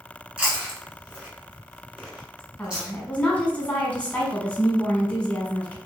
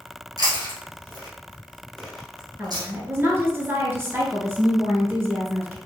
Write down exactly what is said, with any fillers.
However, it was not his desire to stifle this newborn enthusiasm of